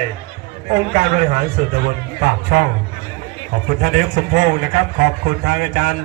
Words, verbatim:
องค์การบริหารส่วนตำบลปากช่องขอบคุณท่านนายกสมพงษ์นะครับขอบคุณทางอาจารย์